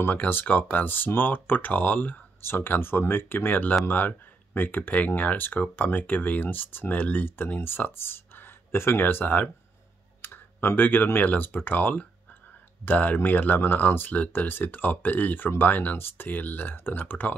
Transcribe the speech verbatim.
Man kan skapa en smart portal som kan få mycket medlemmar, mycket pengar, skapa mycket vinst med liten insats. Det fungerar så här. Man bygger en medlemsportal där medlemmarna ansluter sitt A P I från Binance till den här portalen.